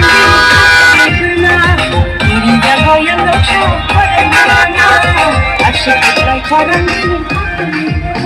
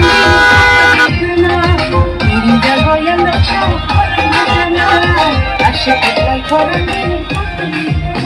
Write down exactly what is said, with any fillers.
I